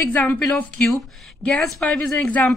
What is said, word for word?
Example of cube. Gas pipe is an example